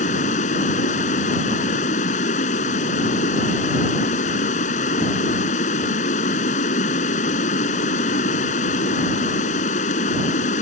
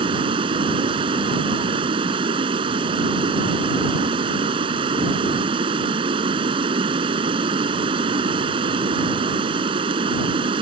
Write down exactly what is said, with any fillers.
(no speech)